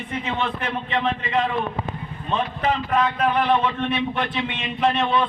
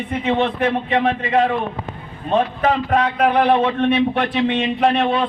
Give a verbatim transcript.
city వస్తే ముఖ్యమంత్రి గారు మొత్తం ట్రాక్టర్లలో ఒడ్లు నింపుకొచ్చి మీ ఇంట్లోనే